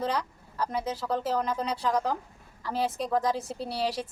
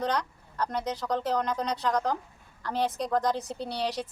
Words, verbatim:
বন্ধুরা আপনাদের সকলকে অনেক অনেক স্বাগতম। আমি আজকে গজা রেসিপি নিয়ে এসেছি।